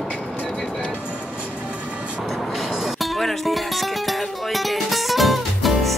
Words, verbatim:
Buenos días, ¿qué tal? Hoy es